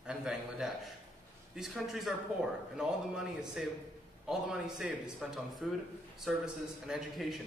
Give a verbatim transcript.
and Bangladesh. These countries are poor, and all the money is saved, all the money saved is spent on food, services, and education.